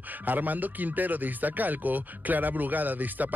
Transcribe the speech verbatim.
Armando Quintero de Iztacalco, Clara Brugada de Iztapalapa.